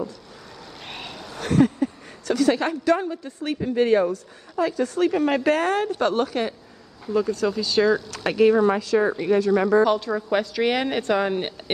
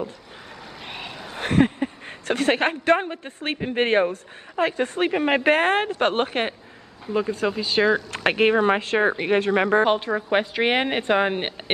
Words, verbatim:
Sophie's like, I'm done with the sleeping videos. I like to sleep in my bed, but look at look at Sophie's shirt. I gave her my shirt. You guys remember? Halter Equestrian. It's on